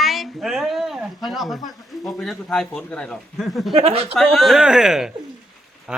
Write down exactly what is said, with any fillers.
เออค่อยๆค่อยๆบ่เป็นนักสุดท้ายฝนก็ได้หรอกเปิดไฟเลย